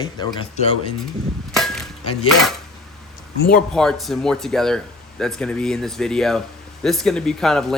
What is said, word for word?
that we're gonna throw in, and yeah, more parts and more together that's gonna be in this video. This is gonna be kind of